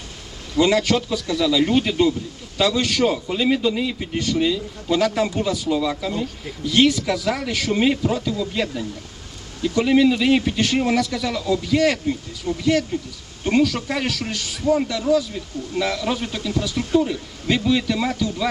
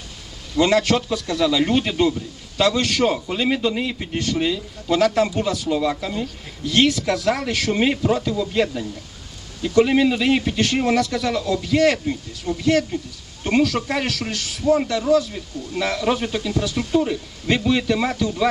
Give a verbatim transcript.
Вона чітко сказала, люди добрі, та ви що, коли ми до неї підійшли, вона там була словаками, їй сказали, що ми проти об'єднання. І коли ми до неї підійшли, вона сказала, об'єднуйтесь, об'єднуйтесь, тому що каже, що лише з фонду розвитку, на розвиток інфраструктури ви будете мати у два